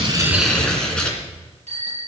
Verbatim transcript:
(no speech)